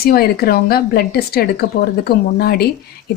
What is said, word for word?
கன்சீவாக இருக்கிறவங்க blood test எடுக்க போகிறதுக்கு முன்னாடி